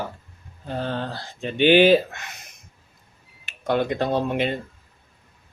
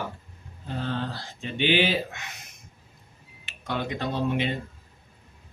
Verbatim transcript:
Uh, jadi kalau kita ngomongin